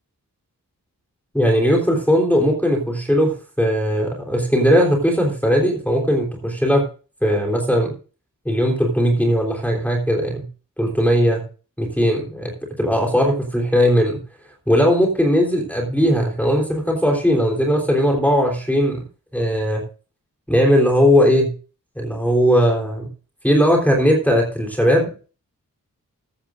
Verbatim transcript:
يعني اليوم في الفندق ممكن يخش له في اسكندرية رخيصة في الفنادق، فممكن تخش لك في مثلا اليوم تلتمية جنيه ولا حاجة حاجة كده يعني، تلتمية ميتين تبقى أسعار في الحنين منه. ولو ممكن ننزل قبليها، احنا قلنا نسافر خمسة وعشرين، لو نزلنا مثلا يوم أربعة وعشرين آه نعمل اللي هو ايه، اللي هو في اللي هو كارنيه بتاعت الشباب.